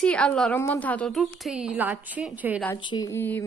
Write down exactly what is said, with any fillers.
Sì, allora ho montato tutti i lacci, cioè i lacci, i,